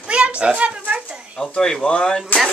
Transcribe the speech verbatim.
We have to uh, happy birthday. I'll throw you one.